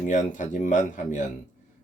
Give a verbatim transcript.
중요한 다짐만 하면